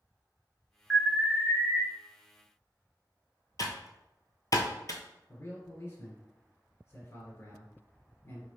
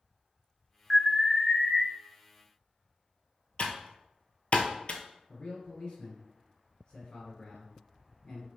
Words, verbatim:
"A real policeman," said Father Brown, and